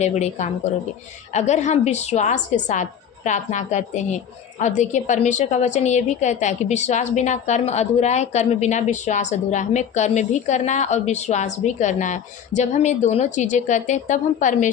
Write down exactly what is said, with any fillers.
बड़े बड़े काम करोगे। अगर हम विश्वास के साथ प्रार्थना करते हैं, और देखिए परमेश्वर का वचन ये भी कहता है कि विश्वास बिना कर्म अधूरा है, कर्म बिना विश्वास अधूरा है। हमें कर्म भी करना है और विश्वास भी करना है। जब हम ये दोनों चीज़ें करते हैं तब हम परमेश्वर